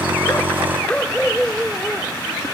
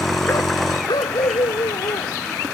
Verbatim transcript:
(no speech)